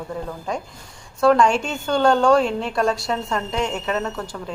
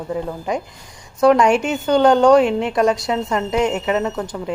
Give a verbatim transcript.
ఉంటాయి. సో నైటీస్లలో ఎన్ని కలెక్షన్స్ అంటే ఎక్కడైనా కొంచెం